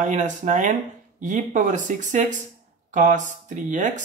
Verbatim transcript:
minus nine e power six x cos three x